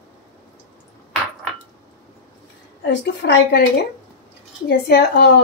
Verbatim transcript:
अब इसको फ्राई करेंगे। जैसे